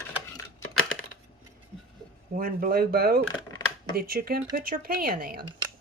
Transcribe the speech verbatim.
one blue boat that you can put your pan in.